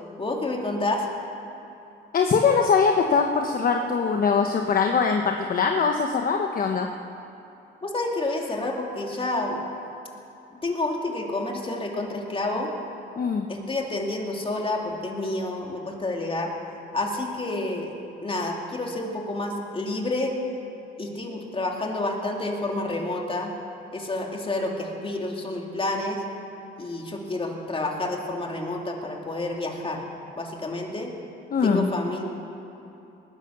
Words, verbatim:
¿Vos qué me contás? ¿En serio no sabía que estabas por cerrar tu negocio por algo en particular? ¿Lo vas a cerrar o qué onda? Vos sabés que lo voy a cerrar porque ya tengo, viste que el comercio es recontra esclavo. Mm. Estoy atendiendo sola porque es mío, me cuesta delegar. Así que, nada, quiero ser un poco más libre y estoy trabajando bastante de forma remota. Eso, eso es lo que aspiro, esos son mis planes. Y yo quiero trabajar de forma remota para poder viajar, básicamente. Mm. Tengo familia.